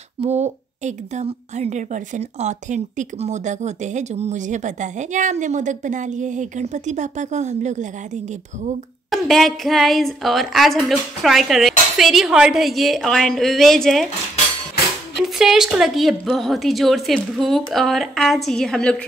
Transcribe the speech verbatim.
वो एकदम hundred percent authentic modak होते हैं जो मुझे पता है। यहाँ हमने मोदक बना लिए हैं, गणपति बापा को हम लोग लगा देंगे भोग। बैक गाइस, और आज हम लोग ट्राई कर रहे हैं फेरी हॉट है ये एंड वेज है। श्रेष्ठ को लगी है बहुत ही जोर से भूख और आज ये हम लोग